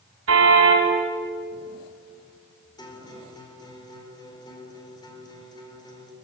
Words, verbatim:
(no speech)